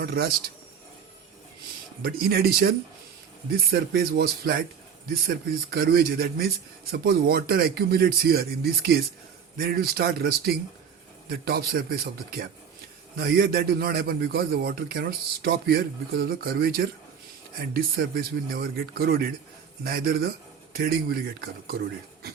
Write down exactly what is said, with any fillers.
not rust. But in addition, this surface was flat. This surface is curvature. That means suppose water accumulates here in this case, then it will start rusting the top surface of the cap. Now here that will not happen because the water cannot stop here because of the curvature, and this surface will never get corroded, neither the threading will get corroded.